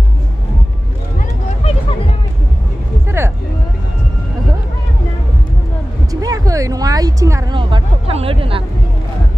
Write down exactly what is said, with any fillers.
Sir, chính xác rồi, nó ngoài chính ngạc nó bắt thằng nữa đi nè.